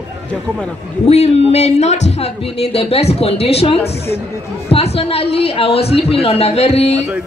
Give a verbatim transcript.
We may not have been in the best conditions. Personally, I was sleeping on a very